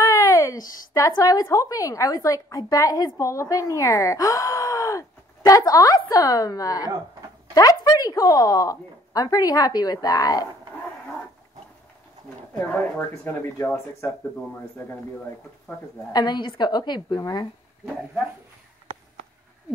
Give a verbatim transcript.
gosh, that's what I was hoping. I was like, I bet his bowl will fit in here. That's awesome. Yeah. That's pretty cool. Yeah. I'm pretty happy with that. Everybody at work is going to be jealous except the boomers. They're going to be like, what the fuck is that? And then you just go, okay, boomer. Yeah, exactly.